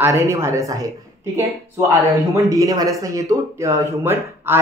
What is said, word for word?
Are N A virus आहे. ठीक आहे. सो ह्युमन डीएनए व्हायरस नाही, तो ह्युमन